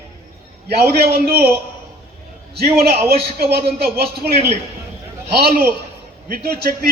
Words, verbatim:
ಯಾವುದೇ ಒಂದು ಜೀವನ ಅವಶ್ಯಕವಾದಂತಹ ವಸ್ತುಗಳು ಇರಲಿ, ಹಾಲು, ವಿದ್ಯುತ್ ಶಕ್ತಿ